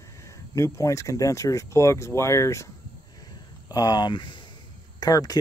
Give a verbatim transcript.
new points, condensers, plugs, wires, um, carb kit.